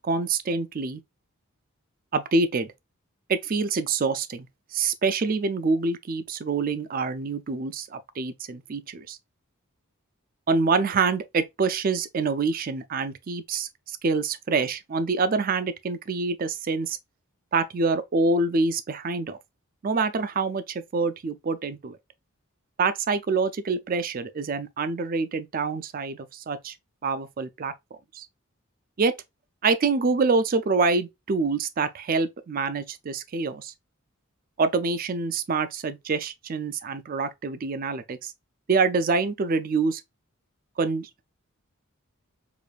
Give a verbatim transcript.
constantly updated, it feels exhausting, especially when Google keeps rolling our new tools, updates, and features. On one hand, it pushes innovation and keeps skills fresh. On the other hand, it can create a sense that you are always behind of, no matter how much effort you put into it. That psychological pressure is an underrated downside of such powerful platforms. Yet, I think Google also provide tools that help manage this chaos. Automation, smart suggestions, and productivity analytics. They are designed to reduce con-